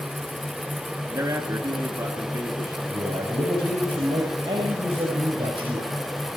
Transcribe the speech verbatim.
Thereafter, he only taught the Jews.